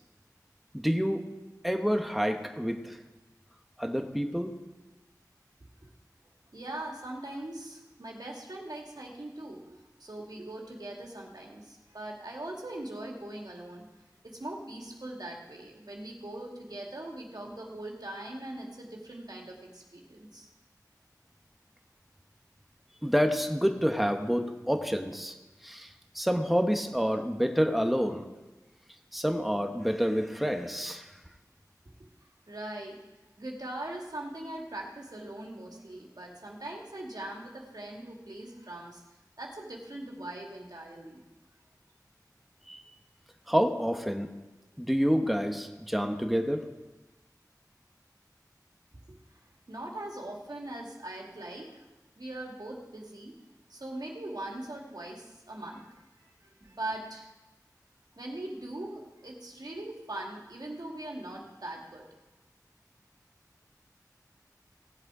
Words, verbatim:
Do you ever hike with other people? Yeah, sometimes my best friend likes hiking too, so we go together sometimes. But I also enjoy going alone. It's more peaceful that way. When we go together, we talk the whole time and it's a different kind of experience. That's good to have both options. Some hobbies are better alone, some are better with friends. Right. Guitar is something I practice alone mostly, but sometimes I jam with a friend who plays drums. That's a different vibe entirely. How often do you guys jam together? Not as often as I'd like. We are both busy, so maybe once or twice a month. But when we do, it's really fun, even though we are not that good.